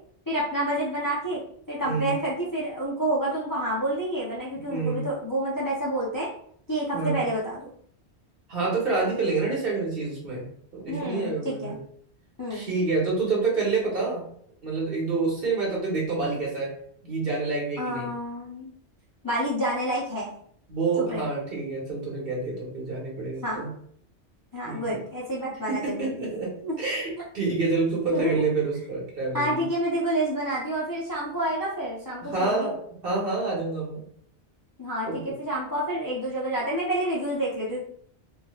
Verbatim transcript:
फिर अपना बजट बना के फिर कंपेयर हम्म। करके फिर उनको होगा तो उनको हाँ बोल देंगे, वरना क्योंकि उनको भी हम्म। तो वो मतलब ऐसा बोलते हैं कि एक हफ्ते हाँ। पहले बता दो। हाँ तो फिर आदि कर लेंगे ना डिसाइड हर चीज उसमें, तो इशू नहीं हम्म, आएगा कोई ठीक है। भी। हम्म। ठीक है, तो तू तब तक कर ले पता, मतलब एक दो उससे, मैं तब तक देखता हूँ बाली कैसा है, कि जाने लायक भी है कि नहीं। अम, मालिक जाने लायक है। वो चुप रहे। हाँ ठीक है, चल तूने कह दिया तो फिर जाने पड़ेगा हाँ। तो। हाँ ठीक गुड, ऐसे मत मना कर है। देती ठीक है, चल तू पता कर ले फिर उसका हाँ ट्रैवलिंग। ठीक है, मैं देखो लिस्ट बनाती हूँ और फिर शाम को आएगा, फिर शाम को हाँ। चलेंगे। हाँ हाँ आ जाऊंगा मैं। हाँ ठीक है, ओके। फिर शाम को फिर एक दो जगह जाते हैं, मैं पहले रिव्यूज देख लेती हूँ।